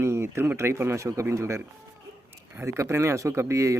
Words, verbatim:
நீ திரும்ப ட்ரை பண்ண அசோக் அப்படின்னு சொல்கிறாரு. அதுக்கப்புறமே அசோக் அப்படியே